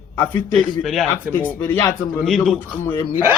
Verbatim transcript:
afite experience mu experience mu